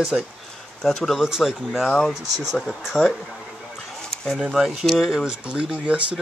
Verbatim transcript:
It's like, that's what it looks like now. It's just like a cut. And then right here, it was bleeding yesterday.